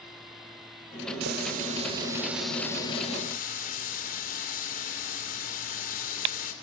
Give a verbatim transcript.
(no speech)